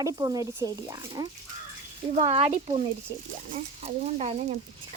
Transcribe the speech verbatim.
വാടിപ്പോകുന്നൊരു ചെടിയാണ് ഇത് വാടിപ്പോകുന്നൊരു ചെടിയാണ് അതുകൊണ്ടാണ് ഞാൻ പിച്ച്